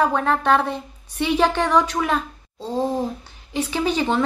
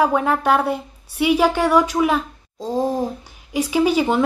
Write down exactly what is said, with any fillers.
Buena tarde. Sí, ya quedó, chula. Oh, es que me llegó un